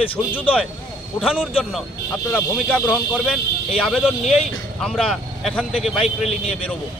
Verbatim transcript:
সূর্যোদয় উঠানোর জন্য আপনারা ভূমিকা গ্রহণ করবেন এই আবেদন নিয়েই আমরা এখান থেকে বাইক র্যালি নিয়ে বেরোবো।